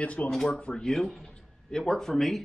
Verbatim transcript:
It's going to work for you. It worked for me.